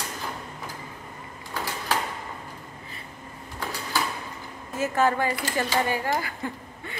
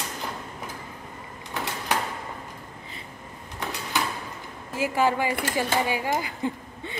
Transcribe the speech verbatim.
ये कारवा ऐसे ही चलता रहेगा।